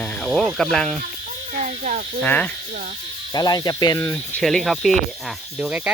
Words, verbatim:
โอ้กำลังฮะกำลังจะเป็นเชอร์รี่คอฟฟี่อ่ะดูใกล้ๆ